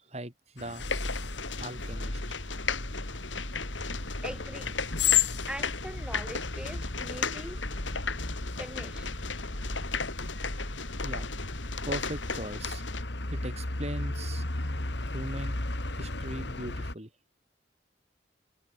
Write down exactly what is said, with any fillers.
like The Alchemist. Agree. And the knowledge base may be finished. Yeah, perfect choice. It explains human history beautifully.